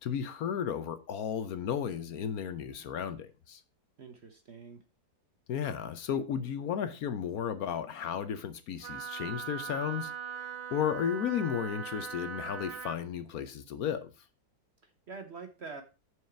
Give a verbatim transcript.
to be heard over all the noise in their new surroundings. Interesting. Yeah, so would you want to hear more about how different species change their sounds? Or are you really more interested in how they find new places to live? Yeah, I'd like that.